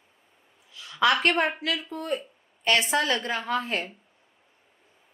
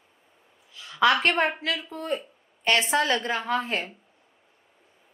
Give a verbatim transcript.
आपके पार्टनर को ऐसा लग रहा है